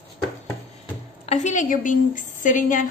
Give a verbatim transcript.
I feel like you're being sitting at